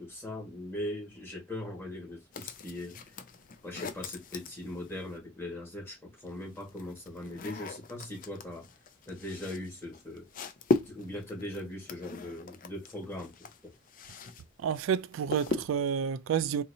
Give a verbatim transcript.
tout ça, mais j'ai peur, on va dire, de tout ce qui est, moi, je sais pas, cette médecine moderne avec les lasers, je comprends même pas comment ça va m'aider. Je sais pas si toi, tu as déjà eu ce, ce ou bien tu as déjà vu ce genre de, de programme. En fait, pour être euh, quasi